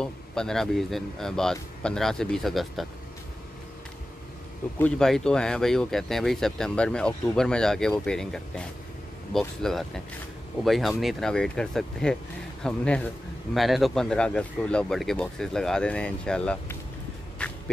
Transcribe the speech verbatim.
पंद्रह बीस दिन बाद, पंद्रह से बीस अगस्त तक। तो कुछ भाई तो हैं भाई वो कहते हैं भाई सितंबर में अक्टूबर में जाके वो पेयरिंग करते हैं, बॉक्स लगाते हैं। वो भाई हम नहीं इतना वेट कर सकते, हमने मैंने तो पंद्रह अगस्त को लव बर्ड के बॉक्सेस लगा देने हैं इंशाल्लाह।